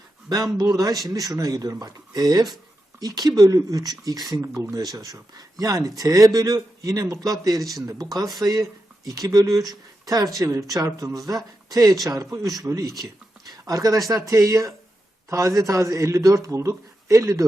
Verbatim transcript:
Ben burada şimdi şuna gidiyorum. Bak f iki bölü üç x'in bulmaya çalışıyorum. Yani t bölü yine mutlak değer içinde bu katsayı iki bölü üç. Ters çevirip çarptığımızda t çarpı üç bölü iki. Arkadaşlar t'yi taze taze elli dört bulduk. elli dört